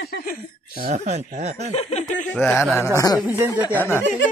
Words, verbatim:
Nah, nah, nah.